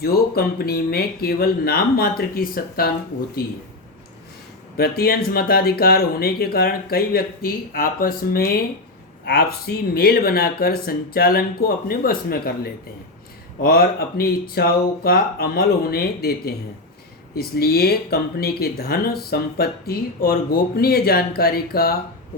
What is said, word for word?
जो कंपनी में केवल नाम मात्र की सत्ता होती है। प्रतिअंश मताधिकार होने के कारण कई व्यक्ति आपस में आपसी मेल बनाकर संचालन को अपने बस में कर लेते हैं और अपनी इच्छाओं का अमल होने देते हैं। इसलिए कंपनी के धन, संपत्ति और गोपनीय जानकारी का